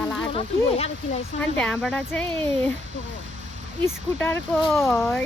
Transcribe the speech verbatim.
अनि त्यहाँबाट चाहिँ स्कुटरको